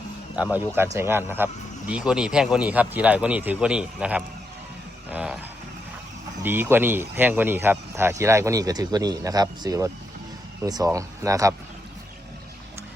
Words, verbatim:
ตามอายุการใช้งานนะครับดีกว่านี้แพงกว่านี้ครับขี่ไร่กว่านี้ถือกว่านี้นะครับอ่าดีกว่านี้แพงกว่านี้ครับถ้าขี่ไร่กว่านี้ก็ถือกว่านี้นะครับซื้อรถมือสองนะครับ